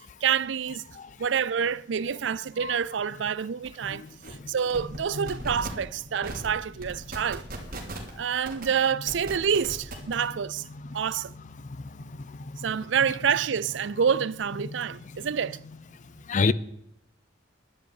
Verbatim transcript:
candies, whatever, maybe a fancy dinner followed by the movie time. So those were the prospects that excited you as a child. And uh, to say the least, that was awesome. Some very precious and golden family time, isn't it?